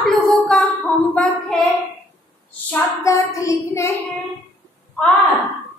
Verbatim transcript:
आप लोगों का होमवर्क है शब्द अर्थ लिखने हैं और